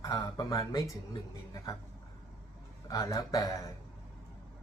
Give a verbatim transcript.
ประมาณไม่ถึงหนึ่งมิลนะครับแล้วแต่